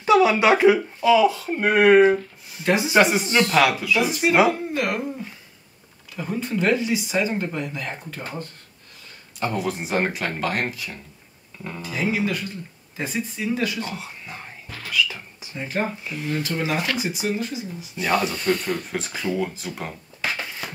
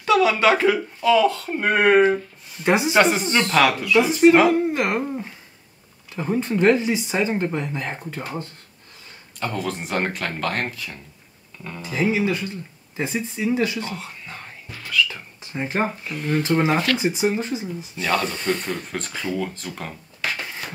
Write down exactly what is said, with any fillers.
Da war ein Dackel. Och, nö. Das ist, das das ist sympathisch. Das ist wieder ne? ein, äh, der Hund von Welt liest Zeitung dabei. Naja, gut, ja. Aber wo sind seine kleinen Beinchen? Hm. Die hängen in der Schüssel. Der sitzt in der Schüssel. Och nein, bestimmt. Na klar, wenn du drüber nachdenkst, sitzt du in der Schüssel. Ja, also für, für, fürs Klo super.